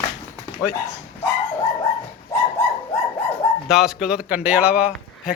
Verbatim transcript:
ਓਏ ਦਸ ਕਿਲੋ ਤੇ ਕੰਡੇ ਵਾਲਾ ਵਾ